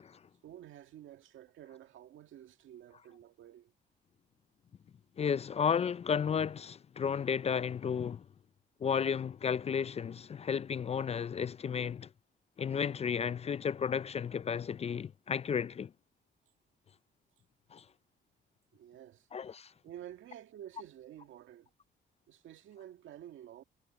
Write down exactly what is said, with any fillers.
Stone has been extracted and how much is still left in the quarry? Yes, all converts drone data into volume calculations, helping owners estimate inventory and future production capacity accurately. Yes. Inventory accuracy is very important, especially when planning long.